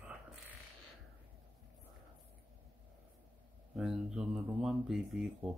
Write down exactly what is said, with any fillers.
왼손으로만 비비고